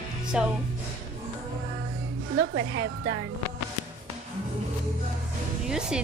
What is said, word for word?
So, look what I've done. You see